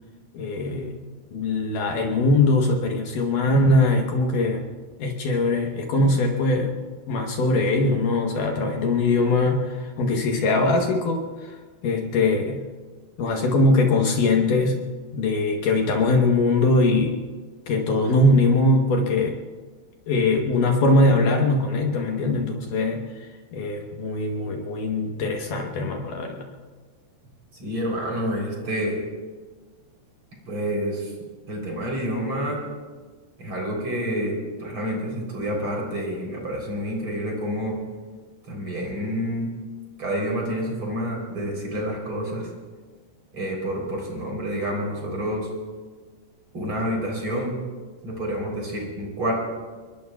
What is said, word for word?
eh, la, el mundo, su experiencia humana, es como que es chévere, es conocer pues más sobre ellos, ¿no? O sea, a través de un idioma, aunque sí sea básico, este, nos hace como que conscientes de que habitamos en un mundo y que todos nos unimos porque eh, una forma de hablar nos conecta, ¿me entiendes? Entonces, eh, muy, muy, muy interesante, hermano, la verdad. Sí, hermano, este, pues el tema del idioma es algo que claramente se estudia aparte y me parece muy increíble cómo también cada idioma tiene su forma de decirle las cosas eh, por, por su nombre, digamos. Nosotros una habitación le podríamos decir un cuarto,